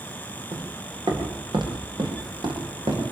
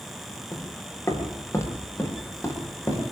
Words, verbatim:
(no speech)